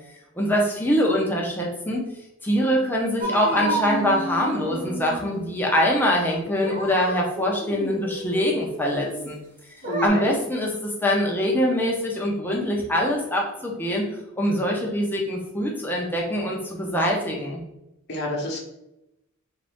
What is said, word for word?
Und was viele unterschätzen, Tiere können sich auch an scheinbar harmlosen Sachen wie Eimerhenkeln oder hervorstehenden Beschlägen verletzen. Oh Am je. besten ist es dann regelmäßig und gründlich alles abzugehen, um solche Risiken früh zu entdecken und zu beseitigen. Ja, das ist